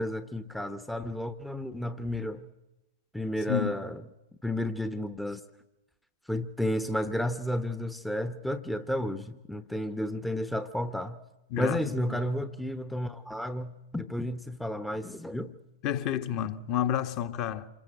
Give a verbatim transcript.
aqui em casa, sabe? Logo na, na primeira, Sim. primeira, primeiro dia de mudança. Foi tenso, mas graças a Deus deu certo. Tô aqui até hoje. Não tem, Deus não tem deixado faltar. Mas é Graças isso, a meu cara. Eu vou aqui, vou tomar uma água. Depois a gente se fala mais, viu? Perfeito, mano. Um abração, cara.